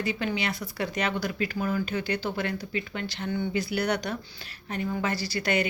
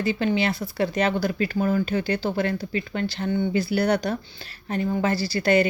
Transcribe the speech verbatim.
कधी पण मी असंच करते, अगोदर पीठ मळून ठेवते, तोपर्यंत पीठ पण छान भिजलं जातं आणि मग भाजीची तयारी